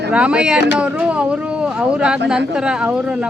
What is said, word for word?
ರಾಮಯ್ಯ ಅನ್ನೋರು ಅವರು ಅವರಾದ ನಂತರ ಅವರು